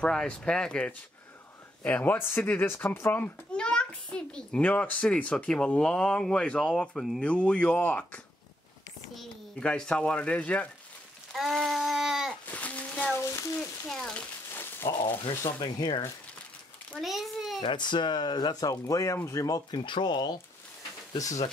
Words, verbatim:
prize package. And what city did this come from? New York City. New York City. So it came a long ways, all the way from New York City. You guys tell what it is yet? Uh, no, we can't tell. Uh-oh, here's something here. What is it? That's uh, that's a Williams remote control. This is a